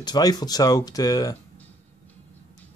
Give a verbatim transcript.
Getwijfeld zou ik de